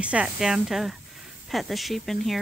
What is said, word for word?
I sat down to pet the sheep in here.